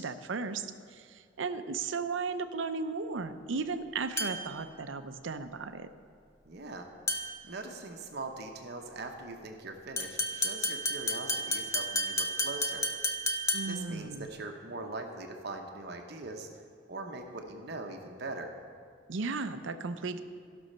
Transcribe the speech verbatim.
at first. And so I ended up learning more, even after I thought that I was done about it. Yeah. Noticing small details after you think you're finished shows your curiosity is helping you look closer. This means Mm. that you're more likely to find new ideas or make what you know even better. Yeah, that complete